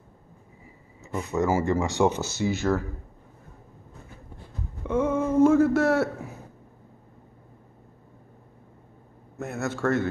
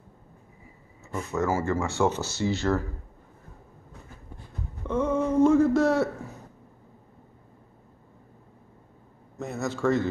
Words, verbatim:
Hopefully I don't give myself a seizure. Oh, look at that. Man, that's crazy.